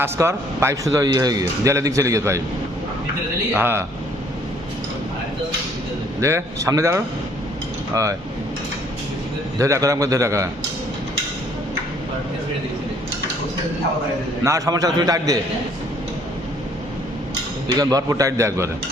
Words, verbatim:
पास कर पाइप से ये है देवालेर दिक चले गए पाइप हाँ दे सामने दाঁড়াও হয় ধরে রাখো আমাকে ধরে রাখো না সমস্যা তুই টাইট দে ঠিক আছে ভরপুর টাইট দে একবারে